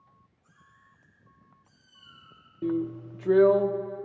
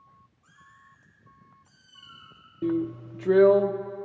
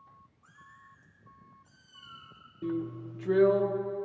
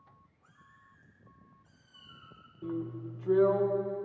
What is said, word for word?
You drill